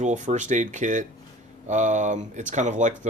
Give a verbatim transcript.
First aid kit. Um, it's kind of like the